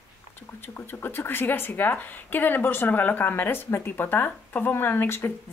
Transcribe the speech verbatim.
Τσουκου τσουκου τσουκου τσουκου, σιγά σιγά. Και δεν μπορούσα να βγάλω κάμερες με τίποτα. Φοβόμουν να ανοίξω και